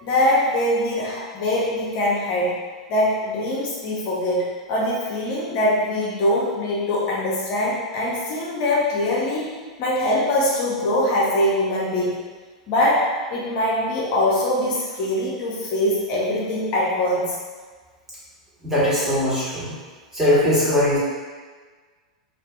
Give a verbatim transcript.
that where we where we can hide, that dreams we forget, or the feeling that we don't need to understand, and seeing them clearly might help us to grow as a human being. But it might be also be scary to face everything at once. That is so much true. Self discovery